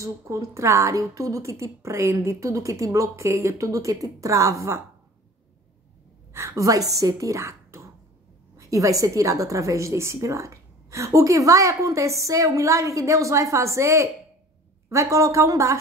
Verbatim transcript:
o contrário, tudo que te prende, tudo que te bloqueia, tudo que te trava, vai ser tirado. E vai ser tirado através desse milagre. O que vai acontecer, o milagre que Deus vai fazer, vai colocar um baixo